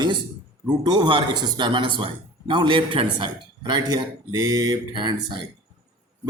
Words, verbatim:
means root over x square minus y. Now left hand side, right here, left hand side.